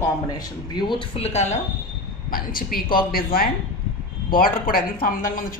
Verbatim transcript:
Combination beautiful colour, మంచి peacock design, border కూడా ఎంత అందంగా ఉంది.